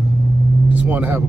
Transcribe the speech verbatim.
Just want to have a